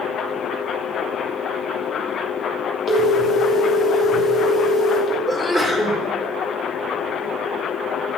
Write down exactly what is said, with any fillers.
(no speech)